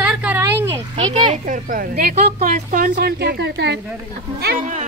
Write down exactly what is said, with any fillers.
कराएंगे, ठीक है। देखो कौन कौन क्या करता है।